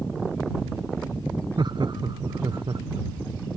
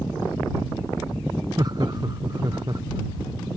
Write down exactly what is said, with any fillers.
(no speech)